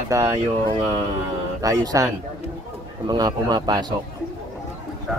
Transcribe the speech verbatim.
yung uh, kayusan ng mga pumapasok sa